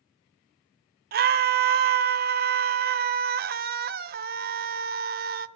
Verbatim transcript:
(no speech)